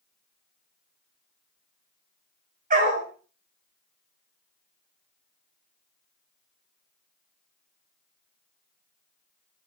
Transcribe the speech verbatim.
(no speech)